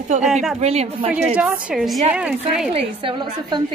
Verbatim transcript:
I thought that'd uh, be that, brilliant for my for kids. your daughters. Yeah, yeah exactly. Great. So lots of fun things.